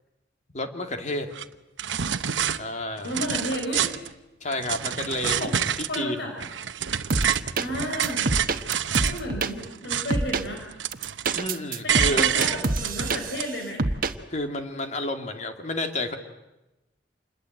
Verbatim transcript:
รสมะเขือเทศอ่ารสมะเขือเทศใช่ครับมันเป็นเลของที่จีนอืมคือคือมันมันอารมณ์เหมือนกับไม่แน่ใจ